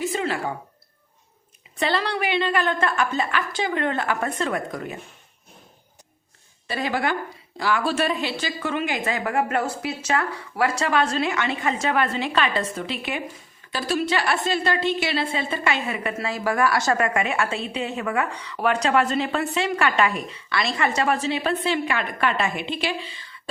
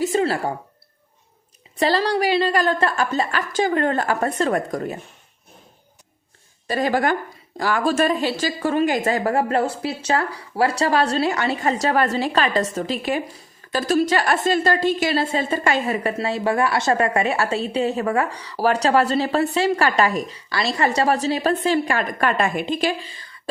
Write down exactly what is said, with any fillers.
विसरू नका. चला मग वेळ न घालवता आपल्या आजच्या व्हिडिओला आपण सुरुवात करूया. तर हे बघा, अगोदर हे चेक करून घ्यायचं आहे. बघा, ब्लाऊज पीसच्या वरच्या बाजूने आणि खालच्या बाजूने काट असतो. ठीक आहे, तर तुमच्या असेल तर ठीक आहे, नसेल तर काही हरकत नाही. बघा अशा प्रकारे आता इथे हे बघा, वरच्या बाजूने पण सेम काट आहे आणि खालच्या बाजूने पण सेम काट काट आहे. ठीक आहे,